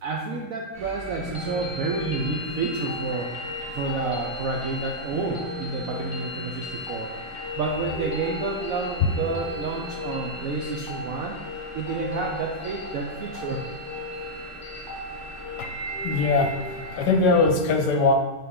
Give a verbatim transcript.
I think that was like such a very unique feature for for the for a game that old in the back in Nintendo sixty-four. But when the game got, lau- got launched on PlayStation One, it didn't have that fe- that feature. Yeah, I think that was because they want